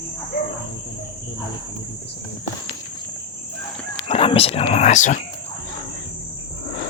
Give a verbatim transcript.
Bumalik kami dito sa ito. Marami silang mga aso.